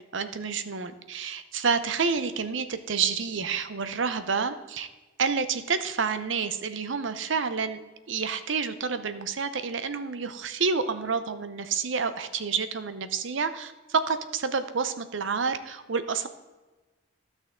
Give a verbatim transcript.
أنت مجنون. فتخيّلي كمية التجريح والرهبة التي تدفع الناس اللي هم فعلًا يحتاجوا طلب المساعدة إلى أنهم يخفيوا أمراضهم النفسية أو احتياجاتهم النفسية فقط بسبب وصمة العار والأص